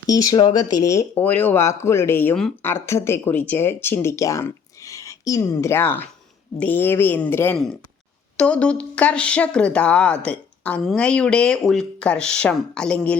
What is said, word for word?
ഈ ശ്ലോകത്തിലെ ഓരോ വാക്കുകളുടെയും അർത്ഥത്തെക്കുറിച്ച് ചിന്തിക്കാം. ഇന്ദ്ര, ദേവേന്ദ്രൻ. ത്വദുത്കർഷകൃതാത്, അങ്ങയുടെ ഉത്കർഷം അല്ലെങ്കിൽ